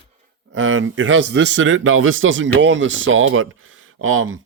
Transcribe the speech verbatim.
And it has this in it. Now, this doesn't go on this saw, but um,